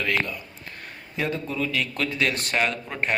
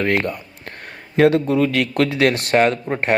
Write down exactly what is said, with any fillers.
ਜਾਵੇਗਾ। ਜਦ ਗੁਰੂ ਜੀ ਕੁਝ ਦਿਨ ਸੈਦਪੁਰ ਠਹਿਰ